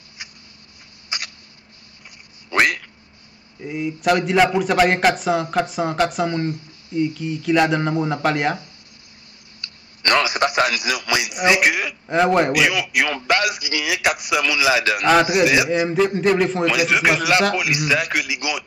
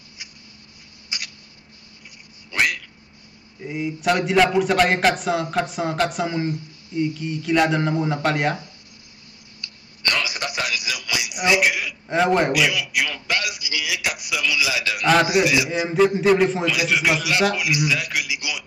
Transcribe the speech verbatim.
Oui. Et ça veut dire la police a pas quatre cents quatre cents moun qui qui la donne dans on a parlé là. Non, c'est pas ça, moi je dis que ah ouais ouais. Il y a une base qui gagne quatre cents moun là dedans. Ah très bien. Me me faire un éclaircissement sur ça. La police a que